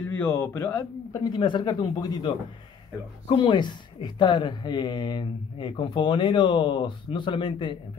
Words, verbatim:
Silvio, pero ah, permíteme acercarte un poquitito. ¿Cómo es estar eh, eh, con Fogoneros, no solamente en